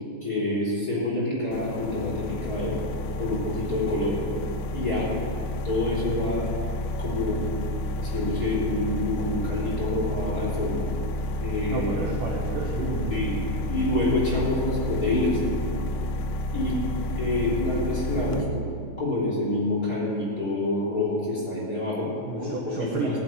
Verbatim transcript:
que cebolla picada con tomate picado con un poquito de color y ajo. Todo eso va como haciéndose un, un caldito al forno. Eh, no, pero es parecido. Y, y luego echamos las proteínas y eh, las mezclamos como en ese mismo caldito rojo que está ahí debajo, sofritas.